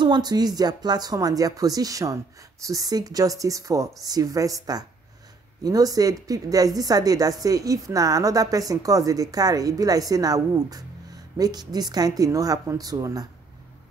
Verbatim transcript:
want to use their platform and their position to seek justice for Sylvester. You know, say there's this idea that say if na another person cause they, they carry, it be like say na wood. Make this kind of thing no happen to una.